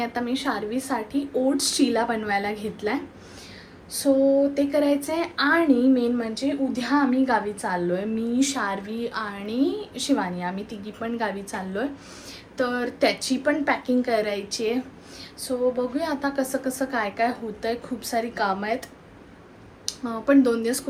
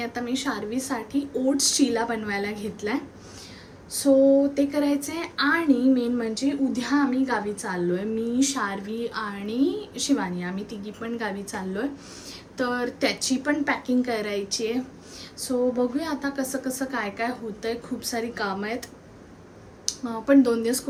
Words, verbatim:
आता मी शार्वीसाठी ओट्स चिला बनवायला घेतलाय, सो ते करायचं आहे. आणि मेन म्हणजे उद्या आम्ही गावी चाललो आहे, मी, शार्वी आणि शिवानी, आम्ही तिघी पण गावी चाललो आहे, तर त्याची पण पॅकिंग करायची आहे. सो बघूया आता कसं कसं काय काय होतं आहे. खूप सारी कामं आहेत, पण दोन दिवस